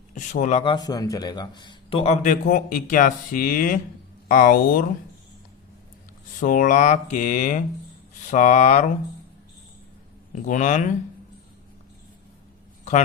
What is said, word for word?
सोलह का स्वयं चलेगा। तो अब देखो इक्यासी और सोलह के सार गुणन